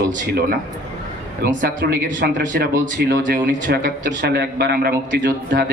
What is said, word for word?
চলছিল না এবং ছাত্রলীগের সন্ত্রাসীরা বলছিল যে উনিশশো একাত্তর সালে একবার আমরা মুক্তিযোদ্ধাদের